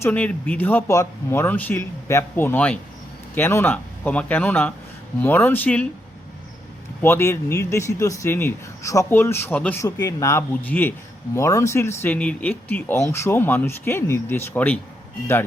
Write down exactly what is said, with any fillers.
নির্বাচনের বিধেয়পথ মরণশীল ব্যাপ্য নয়, কেননা কমা কেননা মরণশীল পদের নির্দেশিত শ্রেণীর সকল সদস্যকে না বুঝিয়ে মরণশীল শ্রেণীর একটি অংশ মানুষকে নির্দেশ করে। দাঁড়িয়ে